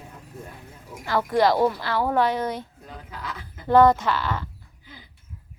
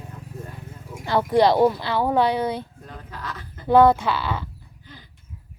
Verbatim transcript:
เอาเกลืออมเอาลอยเอ้ยรอถารอถา